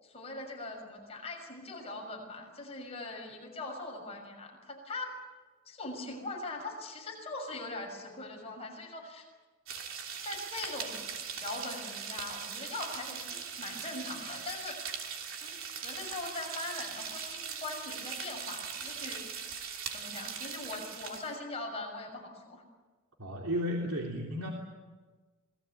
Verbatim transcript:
所谓的这个怎么讲，爱情旧脚本吧，这是一个一个教授的观点啊。他他这种情况下，他其实就是有点吃亏的状态。所以说，在这种脚本底下，我觉得要开还是蛮正常的。但是人类社会在发展，婚姻观也在变化，就是怎么讲？其实我我算新脚本，我也不好说。哦，因为对您您刚。